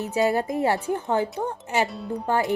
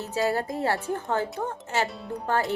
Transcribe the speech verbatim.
এই জায়গাতেই আছি, হয়তো এক দু পা